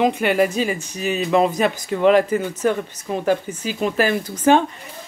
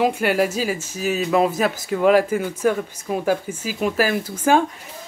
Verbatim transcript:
Donc elle a dit, elle a dit, bah on vient parce que voilà, t'es notre sœur et parce qu'on t'apprécie, qu'on t'aime, tout ça.